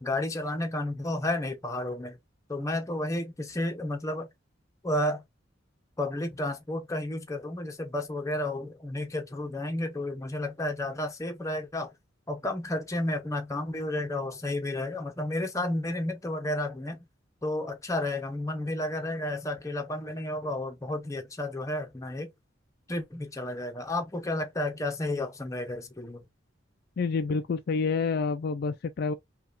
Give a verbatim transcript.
गाड़ी चलाने का अनुभव है नहीं पहाड़ों में। तो मैं तो वही किसी मतलब पब्लिक ट्रांसपोर्ट का यूज करूँगा, जैसे बस वगैरह हो, उन्हीं के थ्रू जाएंगे तो ये मुझे लगता है ज़्यादा सेफ रहेगा और कम खर्चे में अपना काम भी हो जाएगा और सही भी रहेगा। मतलब मेरे साथ मेरे मित्र वगैरह भी हैं तो अच्छा रहेगा, मन भी लगा रहेगा, ऐसा अकेलापन भी नहीं होगा और बहुत ही अच्छा जो है अपना एक ट्रिप भी चला जाएगा। आपको क्या लगता है क्या सही ऑप्शन रहेगा इसके लिए? जी जी बिल्कुल सही है। आप बस से ट्रैवल